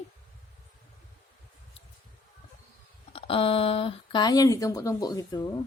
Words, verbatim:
uh, kain yang ditumpuk-tumpuk gitu.